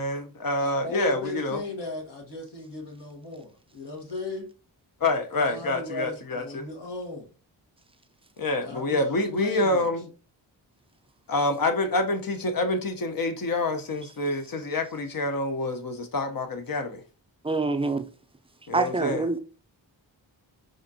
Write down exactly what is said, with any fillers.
And uh, yeah, well, you know. That I just ain't giving no more. You know what I'm saying? Right, right. Got you, got you, got you. Yeah, but yeah, we we um um I've been I've been teaching I've been teaching A T R since the since the Equity Channel was was the Stock Market Academy. Mm-hmm. You know I can.